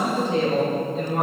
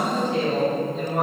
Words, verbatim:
the table and